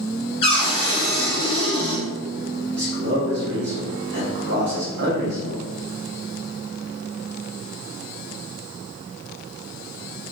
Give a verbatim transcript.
This globe is reasonable, and the cross is unreasonable.